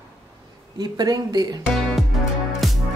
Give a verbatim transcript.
e prender.